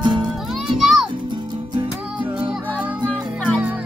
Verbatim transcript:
(no speech)